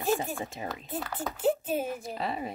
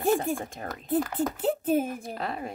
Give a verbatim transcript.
accessory. All right.